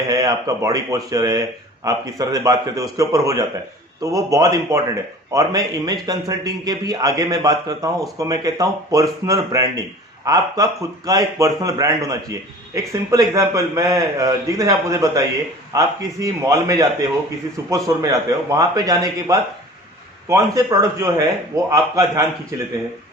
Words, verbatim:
है, आपका body posture है, आप किस तरह से बात करते हो उसके ऊपर हो जाता है, तो वो बहुत इंपॉर्टेंट है। और मैं इमेज कंसल्टिंग के भी आगे मैं बात करता हूँ, उसको मैं कहता हूँ पर्सनल ब्रांडिंग। आपका खुद का एक पर्सनल ब्रांड होना चाहिए। एक सिंपल एग्जांपल मैं जिग्नेश, आप मुझे बताइए, आप किसी मॉल में जाते हो, किसी सुपर स्टोर में जाते हो, वहाँ पे जाने के बाद कौन से प्रोडक्ट जो है वो आपका ध्यान खींच लेते हैं?